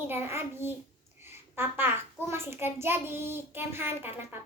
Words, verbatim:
dan Abi. Papaku masih kerja di Kemhan karena papa